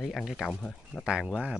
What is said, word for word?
thấy ăn cái cọng thôi, nó tàn quá.